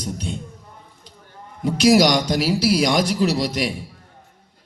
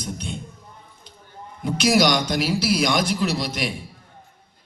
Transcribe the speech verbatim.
ముఖ్యంగా తన ఇంటికి యాజకుడు పోతే